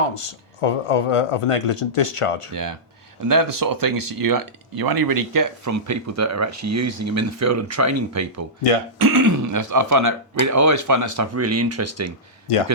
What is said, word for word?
chance of, of, a, of a negligent discharge. Yeah, and they're the sort of things that you you only really get from people that are actually using them in the field and training people. Yeah, I find that I always find that stuff really interesting. Yeah.